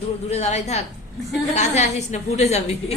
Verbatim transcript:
দূরে দাঁড়াই থাক, কাছে আসিস না, ফুটে যাবি।